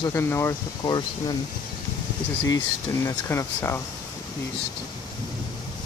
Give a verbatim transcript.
Looking north, of course, and then this is east, and that's kind of southeast.